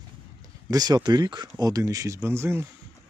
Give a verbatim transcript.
Десятий рік, один і шість бензин,